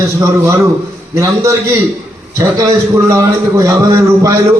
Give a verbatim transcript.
చేస్తున్నారు వారు. మీరందరికీ చక్కగా స్కూల్ రావడానికి యాభై వేల రూపాయలు